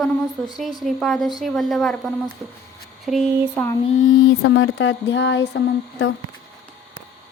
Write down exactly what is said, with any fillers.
अर्पणमस्तु. श्री श्रीपाद श्री वल्लभ अर्पणमस्तु. श्री स्वामी समर्थ. अध्याय समाप्त.